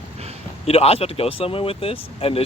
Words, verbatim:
You know, I was about to go somewhere with this, and